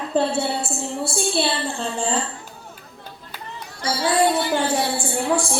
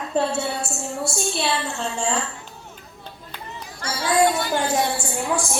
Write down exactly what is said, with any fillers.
Pelajaran seni musik ya anak-anak. Karena ilmu pelajaran seni musik